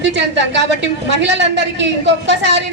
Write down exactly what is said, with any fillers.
చెందుతారు. కాబట్టి మహిళలందరికీ ఇంకొకసారి